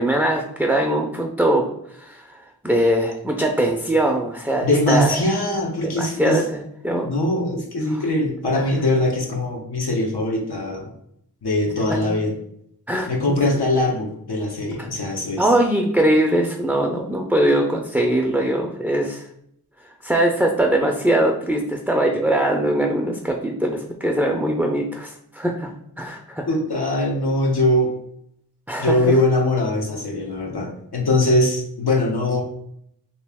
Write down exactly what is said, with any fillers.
me ha quedado en un punto de mucha tensión, o sea, está Demasiada, porque es, demasiada es, tensión. no, es que es increíble. Para mí, de verdad que es como mi serie favorita de toda la vida. Me compré hasta el álbum de la serie, o sea, eso es. Ay, increíble eso, no, no, no he podido conseguirlo yo. Es, o sea, es hasta demasiado triste, estaba llorando en algunos capítulos porque eran muy bonitos. Total, no, yo, yo vivo enamorado de esa serie, la verdad. Entonces, bueno, no.